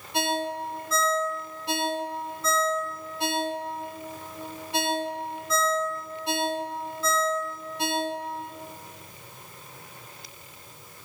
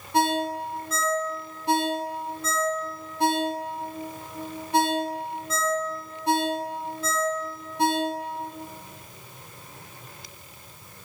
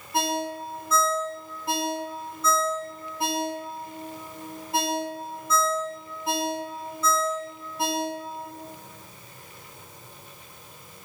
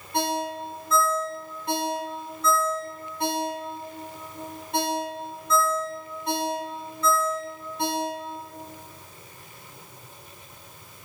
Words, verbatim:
(no speech)